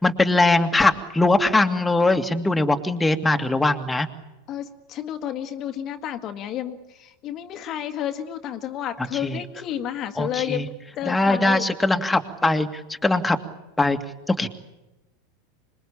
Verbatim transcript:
มันเป็นแรงผลักรั้วพังเลยฉันดูใน Walking Dead มาเธอระวังนะเออฉันดูตอนนี้ฉันดูที่หน้าต่างตอนเนี้ยยังยังไม่มีใครเธอฉันอยู่ต่างจังหวัดโอเคเธอรีบขี่มาหาโอเคฉันเลยยังเจอได้ใครได้ฉันกำลังขับไปฉันกำลังขับไปโอเค